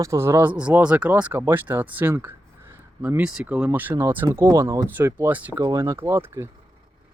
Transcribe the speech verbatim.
Просто злазить краска, бачите, оцинк на місці, коли машина оцинкована, от цієї пластикової накладки.